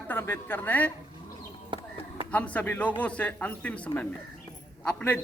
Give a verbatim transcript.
doctor Ambedkar ने हम सभी लोगों से अंतिम समय में अपने